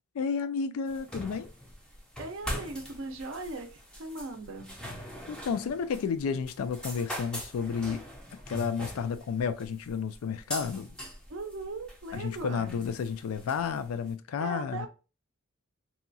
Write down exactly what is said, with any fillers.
Ei, amiga, tudo bem? Ei, amigo, tudo jóia? O que você manda? Então, você lembra que aquele dia a gente estava conversando sobre aquela mostarda com mel que a gente viu no supermercado? Uhum, A gente ficou na lembro. dúvida se a gente levava, era muito É, né? cara.